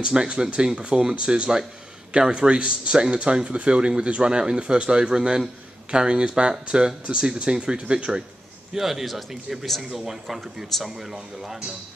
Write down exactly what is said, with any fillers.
Some excellent team performances, like Gareth Rees setting the tone for the fielding with his run out in the first over and then carrying his bat to, to see the team through to victory. Yeah, it is. I think every single one contributes somewhere along the line.